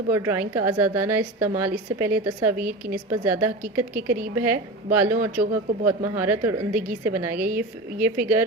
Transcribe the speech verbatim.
और ड्राइंग का आज़ादाना इस्तेमाल इससे पहले तस्वीर की निस्बत ज़्यादा हकीकत के करीब है। बालों और चोगा को बहुत महारत और उमदगी से बनाया गया। ये ये फिगर